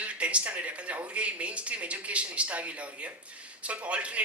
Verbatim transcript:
Tenth standard, ಯಾಕಂದರೆ ಅವ್ರಿಗೆ ಈ ಮೈನ್ ಸ್ಟ್ರೀಮ್ ಎಜುಕೇಷನ್ ಇಷ್ಟ ಆಗಿಲ್ಲ. ಅವ್ರಿಗೆ ಸ್ವಲ್ಪ ಆಲ್ಟರ್ನೇಟ್